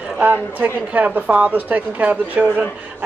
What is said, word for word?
um, taking care of the fathers, taking care of the children.